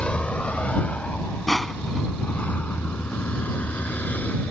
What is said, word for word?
(no speech)